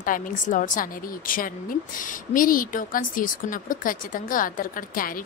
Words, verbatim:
Timing slots అనేది ఇచ్చారండి. మీరు ఈ టోకన్స్ తీసుకున్నప్పుడు ఖచ్చితంగా ఆధార్ కార్డ్ క్యారీ